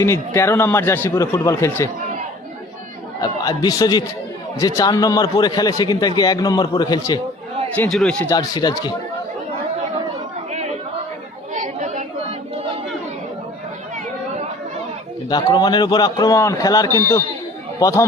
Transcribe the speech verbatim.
তিনি তেরো নম্বর জার্সি পরে ফুটবল খেলছে। বিশ্বজিৎ যে চার নম্বর পরে খেলে সে কিন্তু আজকে এক নম্বর পরে খেলছে, চেঞ্জ রয়েছে জার্সির আজকে। আক্রমণের উপর আক্রমণ, খেলার কিন্তু প্রথম